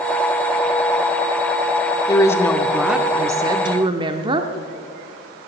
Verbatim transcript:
"There is no but," I said. "Do you remember?"